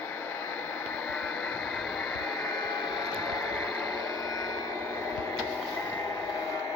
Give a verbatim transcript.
(no speech)